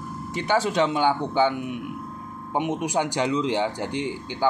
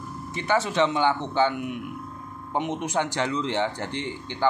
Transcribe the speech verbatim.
kita sudah melakukan pemutusan jalur ya. Jadi kita